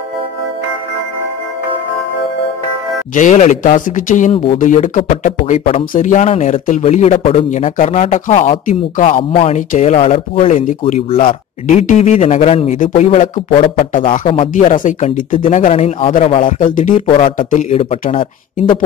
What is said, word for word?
ஜெயலலிதா சிகிச்சையின் போது எடுக்கப்பட்ட புகைப்படம் சரியான நேரத்தில் வெளியிடப்படும் என கர்நாடகா அதிமுக அம்மா அணி செயலாளர் புகழேந்தி கூறியுள்ளார். டிடிவி தினகரன் மீது பொய் வழக்கு போடப்பட்டதாக மத்திய அரசை கண்டித்து தினகரனின் ஆதரவாளர்கள் திடீர் போராட்டத்தில் ஈடுபட்டனர். இந்த